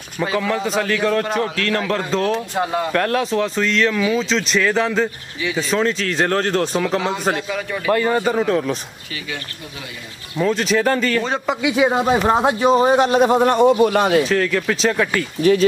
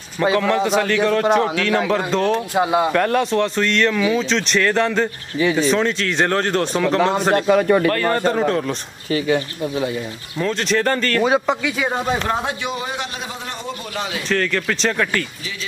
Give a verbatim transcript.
मुकम्मल तसल्ली करो। झोटी नंबर दो, पहला सुआ सुई है, मुंह चू छे दंद, सोहनी चीज है। लो जी दोस्तों मुकम्मल तसल्ली भाई इधर नु टोर लो। ठीक है मुंह चू छे दंद ही है, मुंह पक्की छे दंद भाई फरासा जो होएगा अल्लाह दे फजल नाल ओ बोलांगे। ठीक है पीछे कट्टी जी जी।